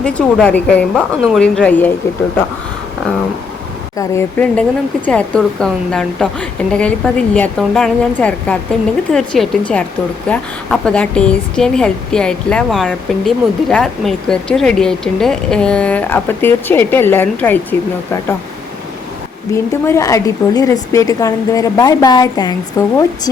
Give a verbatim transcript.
ഇത് ചൂടാറി കഴിയുമ്പോൾ ഒന്നും കൂടി ഡ്രൈ ആയി കിട്ടും കേട്ടോ. കറിവേപ്പില ഉണ്ടെങ്കിൽ നമുക്ക് ചേർത്ത് കൊടുക്കാവുന്നതാണ് കേട്ടോ. എൻ്റെ കയ്യിൽ ഇപ്പോൾ അതില്ലാത്തതുകൊണ്ടാണ് ഞാൻ ചേർക്കാത്തതുണ്ടെങ്കിൽ തീർച്ചയായിട്ടും ചേർത്ത് കൊടുക്കുക. അപ്പോൾ അതാ ടേസ്റ്റി ആൻഡ് ഹെൽത്തി ആയിട്ടുള്ള വാഴപ്പിണ്ടി മുതിര മെഴുക്ക് വരട്ടി റെഡി ആയിട്ടുണ്ട്. അപ്പോൾ തീർച്ചയായിട്ടും എല്ലാവരും ട്രൈ ചെയ്ത് നോക്കാം കേട്ടോ. വീണ്ടും ഒരു അടിപൊളി റെസിപ്പി ആയിട്ട് കാണുന്നത് വരെ bye bye. Thanks for watching.